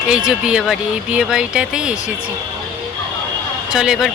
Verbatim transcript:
এই যে বিয়ে বাড়ি, এই বিয়ে বাড়িটাতেই এসেছি। চলো এবার